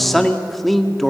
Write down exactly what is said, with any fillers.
sunny, clean door.